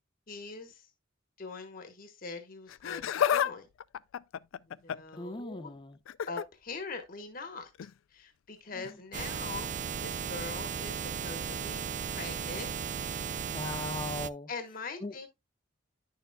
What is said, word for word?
He's doing what he said he was going to be doing. No, Ooh. apparently not. Because now this girl is supposedly pregnant. Wow. And my Mm, thing